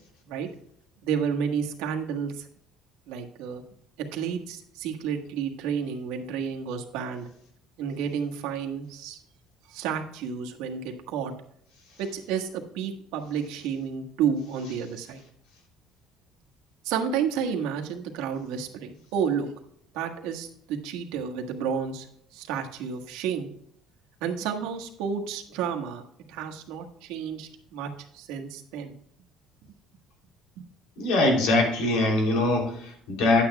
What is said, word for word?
right? There were many scandals like uh, athletes secretly training when training was banned and getting fines, statues when get caught, which is a peak public shaming too on the other side. Sometimes I imagine the crowd whispering, "Oh, look, that is the cheater with the bronze statue of shame." And somehow, sports drama, it has not changed much since then. Yeah, exactly. And you know, that